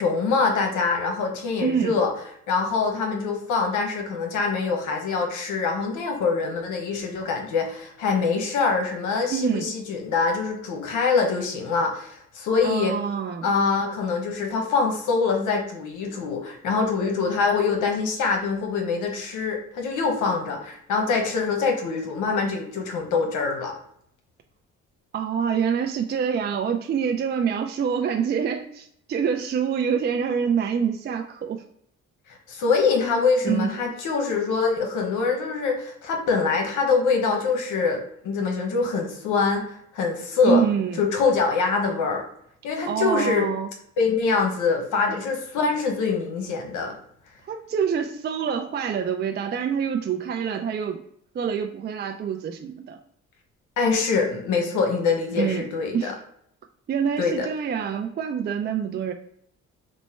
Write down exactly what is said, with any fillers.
穷嘛，大家，然后天也嗯。热，然后他们就放，但是可能家里面有孩子要吃，然后那会儿人们的意识就感觉，嗨，没事儿，什么细不嗯。细菌的，就是煮开了就行了。所以，哦。啊、可能就是他放馊了，再煮一煮，然后煮一煮，他会又担心下顿会不会没得吃，他就又放着，然后再吃的时候再煮一煮，慢慢这个就成豆汁儿了。哦，原来是这样。我听你这么描述，我感觉这个食物有点让人难以下口。所以它为什么嗯。它就是说很多人就是它本来它的味道就是你怎么形容，就是很酸很涩，就是嗯。臭脚丫的味儿，因为它就是哦，被那样子发，就是酸是最明显的。它就是馊了坏了的味道，但是它又煮开了，它又喝了又不会拉肚子什么的。哎，是没错，你的理解是嗯，对的，原来是对的。这样，怪不得那么多人。